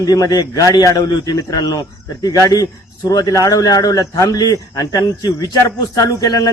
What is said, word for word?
मध्ये एक गाडी अडवली होती मित्रांनो. तर ती गाडी सुरुवातीला अडवल्या अडवल्या थांबली आणि त्यांची विचारपूस चालू केल्यानंतर